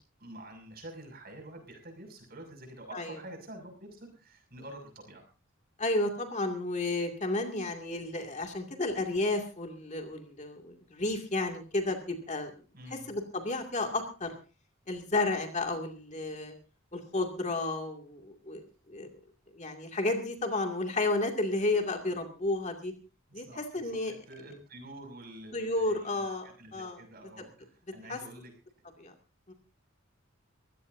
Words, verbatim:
مع مشاغل الحياة الواحد بيحتاج يفصل في الوقت اللي زي كده، وأكتر أيوه. حاجة تساعد الواحد يفصل إنه يقرّب للطبيعة. أيوه طبعًا، وكمان يعني ال عشان كده الأرياف وال وال والريف يعني وكده بيبقى تحس إمم. بالطبيعة فيها أكتر، الزرع بقى وال والخضرة و و يعني الحاجات دي طبعًا والحيوانات اللي هي بقى بيربوها دي، دي تحس صح، إن صح. الط الطيور وال ال الطيور الحاجات آه، اللي زي آه، كده بت آه. أنا عايز بتحسّس أقول لِك بالطبيعة. إمم.